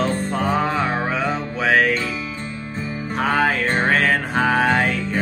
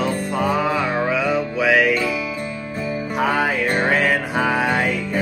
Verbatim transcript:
far away, higher and higher.